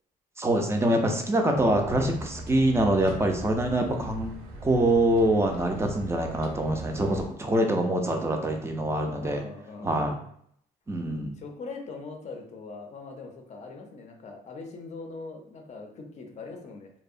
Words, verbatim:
そうですね。でもやっぱ好きな方はクラシック好きなので、やっぱりそれなりのやっぱ観光は成り立つんじゃないかなと思いましたね。それこそチョコレートがモーツァルトだったりっていうのはあるので、はい。うん。チョコレート、モーツァルトは、まあまあでもそっか、ありますね。なんか、安倍晋三のなんかクッキーとかありますもんね。